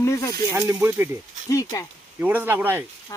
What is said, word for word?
आणि लिंबोळी पेटी आहे. ठीक आहे, एवढंच लाकूड आहे.